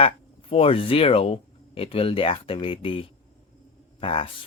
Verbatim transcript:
four zero, it will deactivate the pass